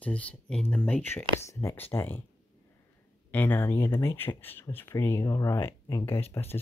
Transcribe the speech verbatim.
characters in The Matrix the next day. And uh, yeah, The Matrix was pretty alright, and Ghostbusters